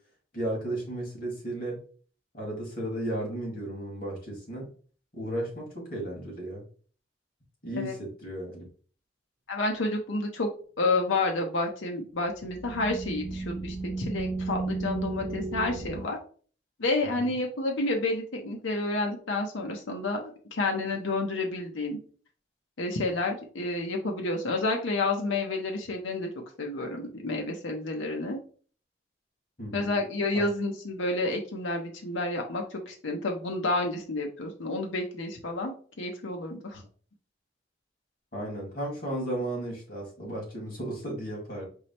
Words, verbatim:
Bir arkadaşım vesilesiyle arada sırada yardım ediyorum onun bahçesine. Uğraşmak çok eğlenceli ya. İyi Evet. hissettiriyor yani. Ya ben çocukluğumda çok e, vardı bahçe, bahçemizde her şey yetişiyordu işte çilek, patlıcan, domates her şey var. Ve hani yapılabiliyor belli teknikleri öğrendikten sonrasında kendine döndürebildiğin e, şeyler e, yapabiliyorsun. Özellikle yaz meyveleri şeylerini de çok seviyorum meyve sebzelerini. Hı hı. Özellikle ya- A- yazın için böyle ekimler, biçimler yapmak çok isterim. Tabii bunu daha öncesinde yapıyorsun. Onu bekleyiş falan keyifli olurdu. Aynen. Tam şu an zamanı işte aslında bahçemiz olsa diye yapardım.